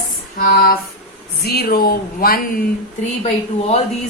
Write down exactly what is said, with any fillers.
half, zero, one, three by two, all these